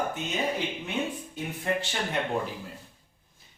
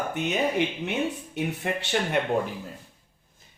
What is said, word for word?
आती है, it means infection है बॉडी में।